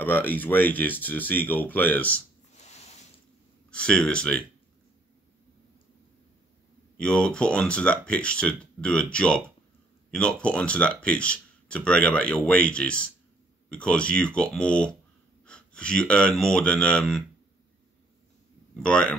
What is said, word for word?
about his wages to the Seagull players. Seriously. You're put onto that pitch to do a job. You're not put onto that pitch to brag about your wages because you've got more, because you earn more than um, Brighton.